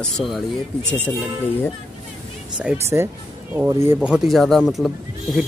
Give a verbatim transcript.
सौ गाड़ी है, पीछे से लग गई है साइड से, और ये बहुत ही ज़्यादा मतलब हिट